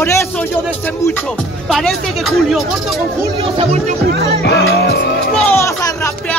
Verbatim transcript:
Por eso yo desde mucho. Parece que Julio, voto con Julio, se ha vuelto mucho. No vas a rapear.